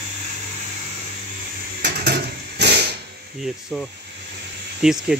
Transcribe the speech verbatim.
ये एक सौ तीस के